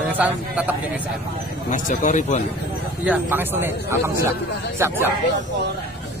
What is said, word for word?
Pengesahan tetap di S M. Mas Joko Ribon. Iya, Pak Estone. Alhamdulillah. Siap-siap.